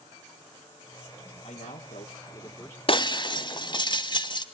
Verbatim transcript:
I now felt a little thirsty.